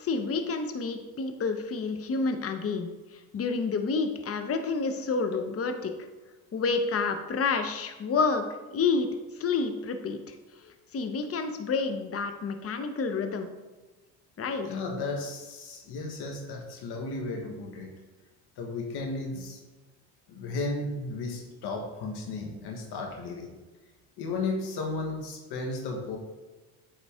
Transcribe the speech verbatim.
See, weekends make people feel human again. During the week, everything is so robotic. Wake up, rush, work, eat, sleep, repeat. See, weekends break that mechanical rhythm, right? Yeah, that's yes, yes, that's lovely way to put it. The weekend is when we stop functioning and start living. Even if someone spends the wo-